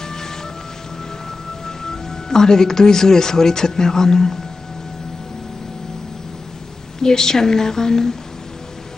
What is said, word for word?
Արևիկ, դու իզուր ես հորից հետ նեղանում։ Ես չեմ նեղանում։